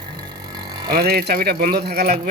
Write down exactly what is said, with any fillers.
আমাদের এই চাবিটা বন্ধ থাকা লাগবে।